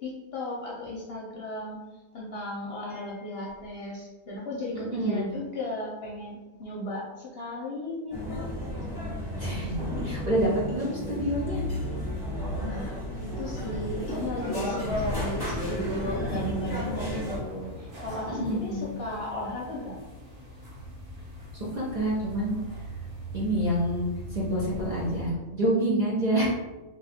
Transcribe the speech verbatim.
TikTok atau Instagram tentang olahraga pilates dan aku jadi kepikiran Mhm. juga pengen nyoba sekali minimal. Udah dapat belum studionya? Nah, itu sih ini lagi disiapin aja sih, belum berani banyak ngomong. Kalau kakak sendiri Mhm. suka olahraga nggak? Suka kan, cuman ini yang simple-simple aja, jogging aja.